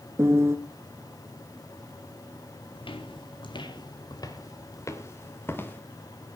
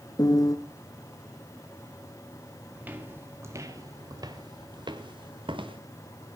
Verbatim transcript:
(no speech)